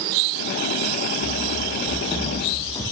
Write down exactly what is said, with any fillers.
(no speech)